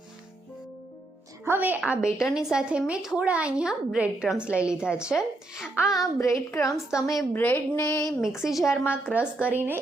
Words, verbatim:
હવે આ બેટરની સાથે મેં થોડા અહીંયા બ્રેડ ક્રમ્સ લઈ લીધા છે. આ બ્રેડ ક્રમ્સ તમે બ્રેડને મિક્સી જારમાં ક્રશ કરીને